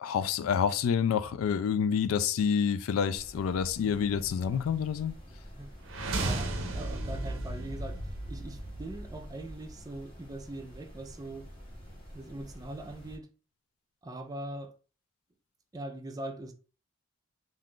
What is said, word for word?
Hoffst erhoffst du dir denn noch, äh, irgendwie, dass sie vielleicht oder dass ihr wieder zusammenkommt oder so? Ja, ja, auf gar keinen Fall. Wie gesagt, ich ich bin auch eigentlich so über sie hinweg, was so das Emotionale angeht, aber ja, wie gesagt, es